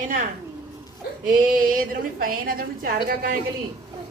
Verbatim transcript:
ना ए इधर अपनी फैन है तो चार का कहाँ के लिए